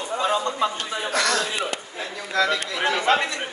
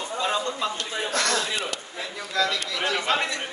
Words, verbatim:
Para magpangko tayo ng Panginoon. Yan yung galing kay Jesus.